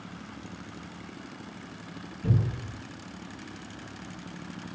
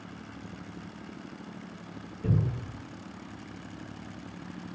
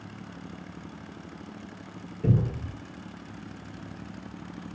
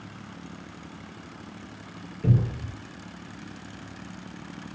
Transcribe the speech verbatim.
(no speech)